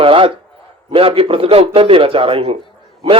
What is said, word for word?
महाराज, मैं आपके प्रश्न का उत्तर देना चाह रही हूँ। मैं